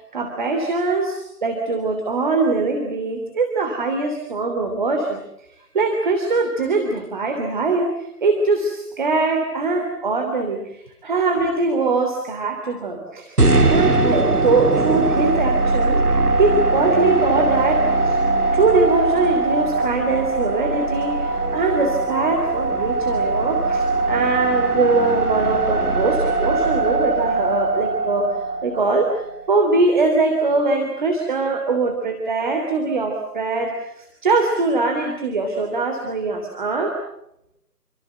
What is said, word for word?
Compassion, like toward all living beings, is the highest form of worship. Like Krishna didn't divide life into scared and ordinary. Everything was scared to him. And though through his actions, he quietly taught that true devotion includes kindness, humility, and respect for nature, you know. And uh, one of the most emotional moments I have, like, uh, recall for me is like uh, when Krishna would pretend to be afraid just to run into Yashoda's Maiya's arm